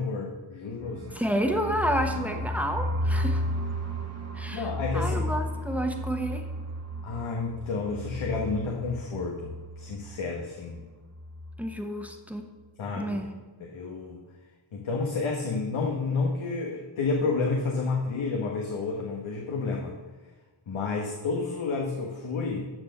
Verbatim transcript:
Sério? Ah, eu acho legal. Não, é que Ah, eu assim. gosto, porque eu gosto de correr. Ah, então, eu sou chegado muito a conforto, sincero, assim, Justo. sabe? É. Eu. Então, é assim, não, não que teria problema em fazer uma trilha uma vez ou outra, não vejo problema. Mas todos os lugares que eu fui.